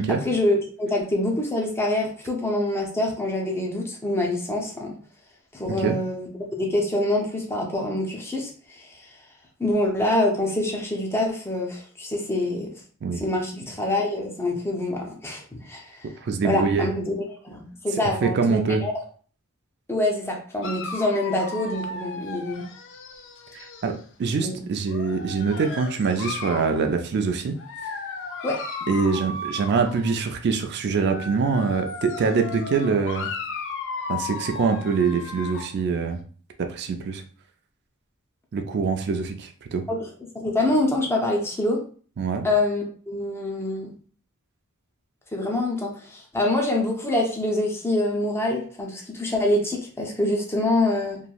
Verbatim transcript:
OK. Après, je je contactais beaucoup le service carrière plutôt pendant mon master quand j'avais des doutes ou ma licence, hein, pour, OK. heu, des questionnements plus par rapport à mon cursus. Bon, là, heu, quand c'est chercher du taf, heu, tu sais, c'est c'est Oui. le marché du travail, heu, c'est un peu bon, bah, Faut faut se voilà, à un débrouiller. moment donné, heu, c'est C'est ça, on fait avant comme tout on peut. ouais, c'est ça. Enfin, on est tous dans le même bateau, donc bon, et Alors, juste, mmh, j'ai j'ai noté le point que tu m'as dit sur la la la philosophie ouais. et j'aim j'aimerais un peu bifurquer sur ce sujet rapidement, heu, tu es tu es adepte de quelle, heu, enfin, c'est c'est quoi un peu les les philosophies, heu, que tu apprécies le plus? Le courant philosophique plutôt? Oh, ça fait tellement longtemps que j'ai pas parlé de philo. Ouais, Hem, mmh, ça fait vraiment longtemps. Bah, moi, j'aime beaucoup la philosophie, heu, morale, enfin tout ce qui touche à l'éthique parce que justement, heu